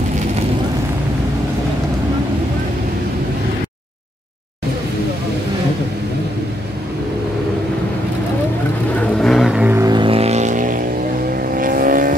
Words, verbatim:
(no speech)